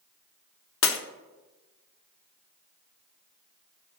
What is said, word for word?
(no speech)